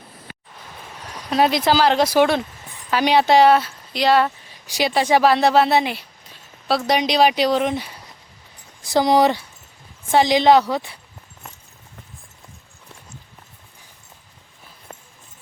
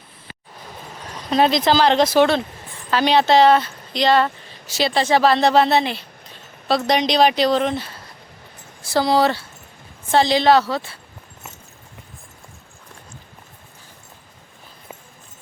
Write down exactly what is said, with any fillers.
नदीचा मार्ग सोडून आम्ही आता या शेताच्या बांधाबांधाने पगदंडी वाटेवरून समोर चाललेलो आहोत.